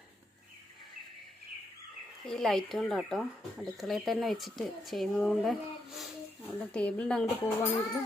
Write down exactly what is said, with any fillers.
ഈ ലൈറ്റ് കൊണ്ടാട്ടോ അടുക്കളയിൽ തന്നെ വെച്ചിട്ട് ചെയ്യുന്നതുകൊണ്ട് അവിടെ ടേബിളിൻ്റെ അങ്ങോട്ട് പോവുകയാണെങ്കിൽ